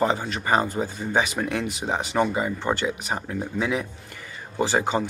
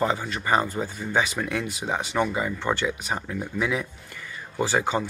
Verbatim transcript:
five hundred pounds worth of investment in, so that's an ongoing project that's happening at the minute. I've also con